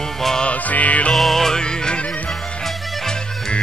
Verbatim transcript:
話時來。